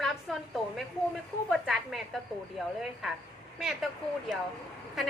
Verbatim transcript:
รับส่วนโตแม่คู่แม่คู่บ่จัดแม่ตะตัวเดียวเลยค่ะแม่ตะคู่เดียวขณะ